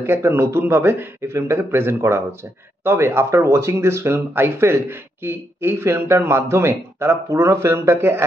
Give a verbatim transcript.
একটা নতুনভাবে এই ফিল্মটাকে প্রেজেন্ট করা হচ্ছে। তবে after watching this film I felt কি এই ফিল্মটার মাধ্যমে তারা পুরোনো ফিল্মটাকে